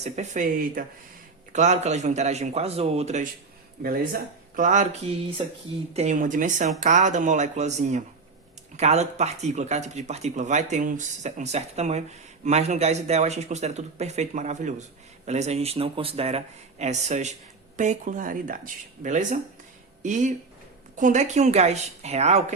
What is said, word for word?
ser perfeita. Claro que elas vão interagir com as outras, beleza? Claro que isso aqui tem uma dimensão, cada moléculazinha, cada partícula, cada tipo de partícula vai ter um, um certo tamanho, mas no gás ideal a gente considera tudo perfeito, maravilhoso, beleza? A gente não considera essas peculiaridades, beleza? E quando é que um gás real...